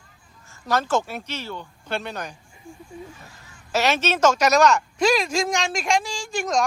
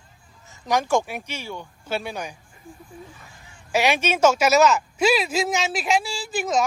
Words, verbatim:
นอนกกแองจี้อยู่เพลินไปหน่อยไอแองจี้ตกใจเลยว่าพี่ทีมงานมีแค่นี้จริงเหรอ